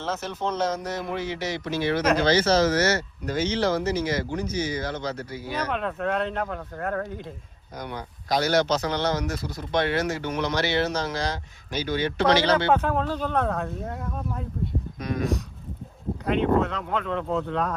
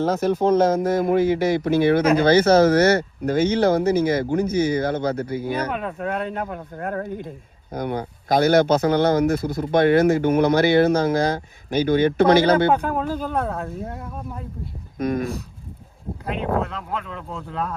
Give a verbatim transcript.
எல்லாம் செல்போன்ல வந்து மூழ்கிட்டு இப்போ நீங்க எழுபத்தஞ்சு வயசாகுது. இந்த வெயில்ல வந்து நீங்க குனிஞ்சு வேலை பார்த்துட்டு இருக்கீங்க. என்ன பண்றது, வேற என்ன பண்றது, வேற வழி கிடையாது. ஆமா, காலையில பசங்க எல்லாம் வந்து சுறுசுறுப்பா எழுந்துக்கிட்டு உங்களை மாதிரி எழுந்தாங்க. நைட் ஒரு எட்டு மணிக்கெல்லாம் போய் பசங்க ஒன்றும் சொல்லாது. அது மாறி போய் ம் கனி போகுதான், மோட்டர் போகுதுலாம்.